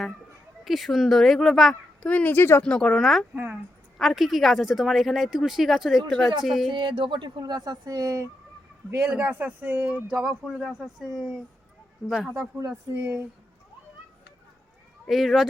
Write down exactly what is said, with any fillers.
কি সুন্দর এগুলো। বাহ, তুমি নিজে যত্ন করো না? হ্যাঁ। আর কি কি গাছ আছে তোমার এখানে? তুলসী গাছও দেখতে পাচ্ছি, দোপটি ফুল গাছ আছে, বেল গাছ আছে, জবা ফুল গাছ আছে, সাদা ফুল আছে। এই রজ